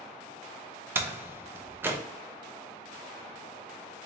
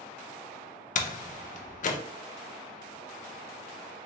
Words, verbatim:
(no speech)